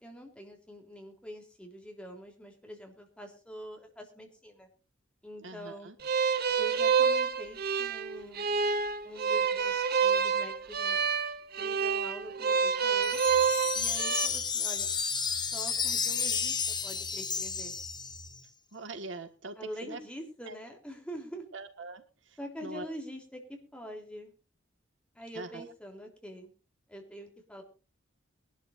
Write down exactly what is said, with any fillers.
Eu não tenho, assim, nenhum conhecido, digamos, mas, por exemplo, eu faço eu faço medicina. Então, Aham. eu já comentei com um dos dout um dos médicos, né, que me dão aula, eu comentei com ele, e aí ele falou assim: "Olha, só cardiologista pode prescrever". Olha, então tem que ser, Além né, disso, né, aham. só Nossa. cardiologista que pode. Aí eu Aham. pensando: "Ok, eu tenho que falar"